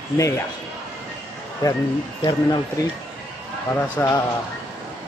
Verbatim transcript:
N E A, Terminal three, para sa